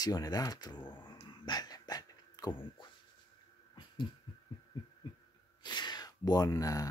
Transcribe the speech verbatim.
d'altro, belle, belle, comunque. Buon